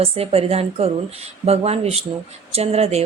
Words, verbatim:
वस्त्रे परिधान करून भगवान विष्णू, चंद्रदेव